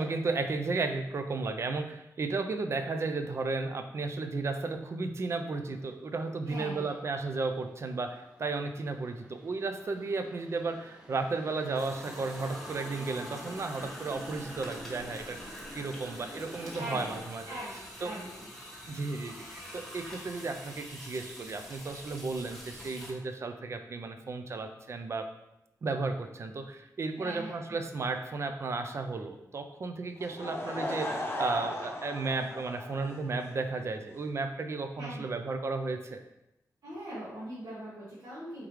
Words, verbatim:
কিন্তু একেক জায়গায় একেক রকম লাগে। এমন এটাও কিন্তু দেখা যায় যে ধরেন আপনি আসলে যে রাস্তাটা খুবই চিনা পরিচিত, ওটা হয়তো দিনের বেলা হ্যাঁ। আপনি আসা যাওয়া করছেন বা তাই অনেক চিনা পরিচিত। ওই রাস্তা দিয়ে আপনি যদি আবার রাতের বেলা যাওয়া আসা করেন, হঠাৎ করে একদিন গেলেন, তখন না হঠাৎ করে অপরিচিত লাগে যে হ্যাঁ, এটা কিরকম বা এরকম কিন্তু হ্যাঁ, হয় মাঝে, মাঝে। হ্যাঁ, তো জি, জি, জি। তো এক্ষেত্রে যদি আপনাকে একটু জিজ্ঞেস করি, আপনি তো আসলে বললেন যে সেই দুই হাজার সাল থেকে আপনি মানে ফোন চালাচ্ছেন বা ব্যবহার করছেন। তো এরপরে হ্যাঁ। যখন আসলে স্মার্টফোনে আপনার আসা হলো, তখন থেকে কি আসলে আপনার এই যে আ আ ম্যাপ মানে ফোনের মধ্যে ম্যাপ দেখা যায় যে, ওই ম্যাপটা কি কখনো আসলে হ্যাঁ। ব্যবহার করা হয়েছে? হ্যাঁ, অনেক ব্যবহার করছি। কারণ কি